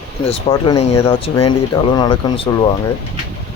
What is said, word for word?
இந்த ஸ்பாட்டில் நீங்கள் ஏதாச்சும் வேண்டிக்கிட்டாலும் நடக்குன்னு சொல்லுவாங்க.